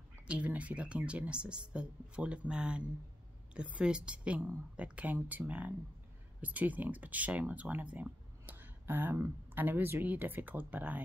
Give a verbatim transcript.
Even if you look in Genesis, the fall of man, the first thing that came to man was two things, but shame was one of them. Um, and it was really difficult, but I